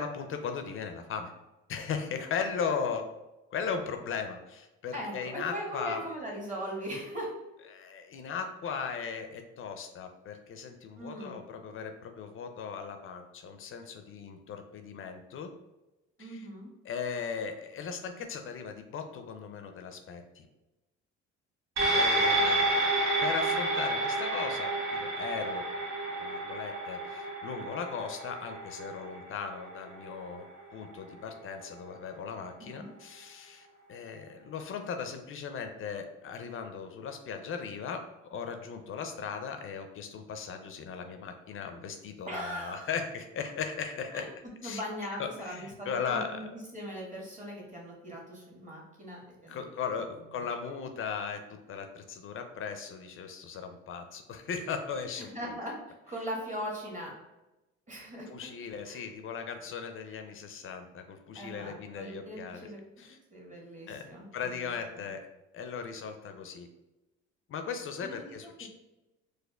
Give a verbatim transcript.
Appunto, è quando ti viene la fame. E quello quello è un problema, perché Ecco, in e come come acqua come la risolvi? ehm, in acqua è è tosta, perché senti un vuoto, Mh-mh. proprio vero e proprio vuoto alla pancia, un senso di intorpidimento Mh-mh. ehm, e la stanchezza t'arriva di botto quando meno te l'aspetti. Ehm, per affrontare questa cosa io ero, tra virgolette, "lungo la costa", anche se ero lontano dal mio punto di partenza dove avevo la macchina. Mh-mh. Ehm, l'ho affrontata semplicemente arrivando sulla spiaggia a riva, ho raggiunto la strada e ho chiesto un passaggio sino alla mia macchina, vestito da Tutto bagnato, co saranno state con la contentissime le persone che ti hanno tirato su in macchina e ti hanno co co con la muta e tutta l'attrezzatura appresso, dice: "Questo sarà un pazzo, da dove esce fuori?" Con la fiocina. Fucile, sì, tipo la canzone degli anni sessanta, col fucile e le pinne Esatto, agli il il occhiali, sì. cine sì, Eh, bellissimo, bellissimo. praticamente e l'ho risolta così. Ma questo sai E perché infatti succ